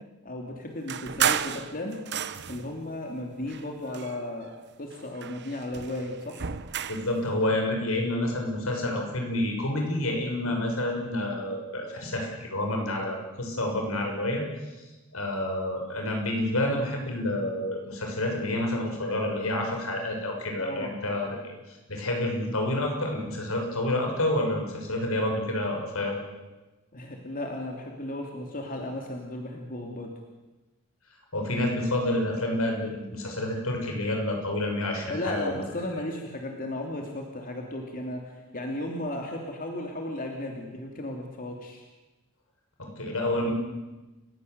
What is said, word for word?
او بتحب المسلسلات والافلام اللي هم مبنيين برضه على قصه او مبنيين على روايه، صح؟ بالظبط، هو يا اما مثلا مسلسل او فيلم كوميدي، يا اما مثلا آه، فلسفي اللي هو مبني على قصه ومبني على روايه. آه، انا بالنسبه لي انا بحب ال- المسلسلات اللي هي مثلا قصيره، اللي هي عشر حلقات او كده. اه. انت بتحب الطويل اكتر، المسلسلات الطويله اكتر، ولا المسلسلات اللي هي برضه كده قصيره؟ لا انا بحب اللي هو خمستاشر حلقه مثلا، دول بحبهم برضه. هو في ناس بتفضل الافلام بقى، المسلسلات التركي اللي هي الطويله ال مية وعشرين لا حلقه. بس انا ماليش في الحاجات دي، انا عمري ما اتفرجت على حاجات تركي انا. يعني يوم ما احب احول احول لاجنبي، غير كده ما بتفرجش. اوكي، لا هو